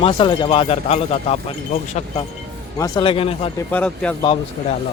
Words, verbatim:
मसाल्याच्या बाजारात आलो आता आपण बघू शकता. मसाला घेण्यासाठी परत त्याच बाबूसकडे आलो.